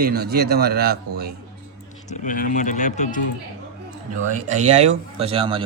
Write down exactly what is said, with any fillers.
જે તમારે રાખવું હોય અમારે લેપટોપ જો જો અહીં આવ્યું પછી આમાં